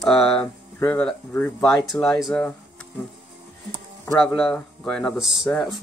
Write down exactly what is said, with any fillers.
uh, Revitalizer, Graveler, got another set,